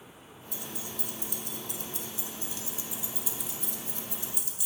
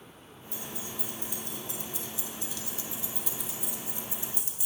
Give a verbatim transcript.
(no speech)